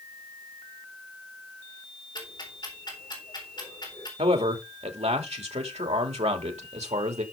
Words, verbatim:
However, at last she stretched her arms round it as far as they